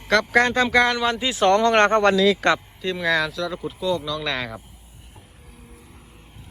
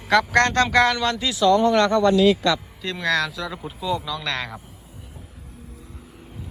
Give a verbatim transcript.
กับการทำการวันที่สองของเราครับวันนี้กับทีมงานสุรขุดโคกน้องนาครับ